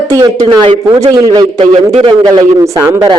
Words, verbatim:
முப்பத்தி எட்டு நாள் பூஜையில் வைத்த எந்திரங்களையும் சாம்பரா